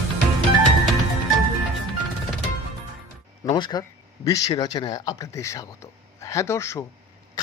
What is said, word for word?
নমস্কার, বিশ্বের রচনায় আপনাদের স্বাগত। হ্যাঁ দর্শক,